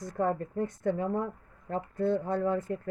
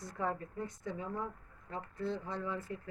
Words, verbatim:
sizi kaybetmek istemiyor ama yaptığı hal ve hareketle